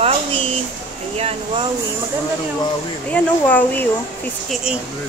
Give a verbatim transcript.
Huawei. Ayan, Huawei. Maganda rin. Ayan, oh, Huawei, oh. fifty-eight.